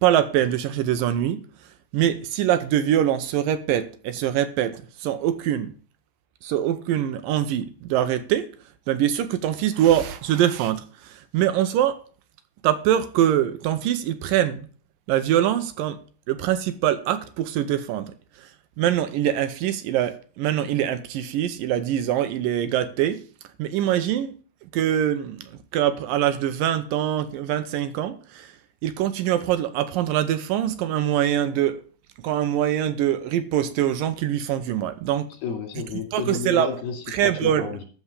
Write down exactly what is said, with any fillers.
pas la peine de chercher des ennuis. Mais si l'acte de violence se répète et se répète sans aucune, sans aucune envie d'arrêter, ben bien sûr que ton fils doit se défendre. Mais en soi, tu as peur que ton fils il prenne la violence comme le principal acte pour se défendre. Maintenant, il est un fils, il a, maintenant il est un petit-fils, il a dix ans, il est gâté. Mais imagine que, qu'à l'âge de vingt ans, vingt-cinq ans, il continue à prendre, à prendre la défense comme un moyen de, comme un moyen de riposter aux gens qui lui font du mal. Donc, je ne trouve pas que c'est la très bonne,